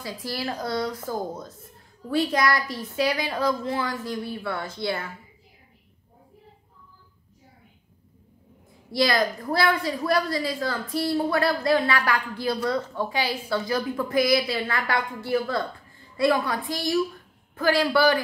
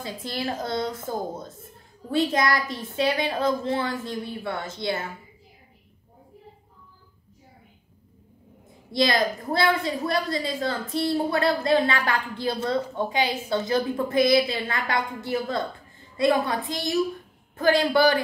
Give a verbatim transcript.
and ten of swords. We got the seven of wands in reverse. Yeah. Yeah, whoever's in, whoever's in this um team or whatever, they're not about to give up, okay? So just be prepared. They're not about to give up. They're going to continue putting burden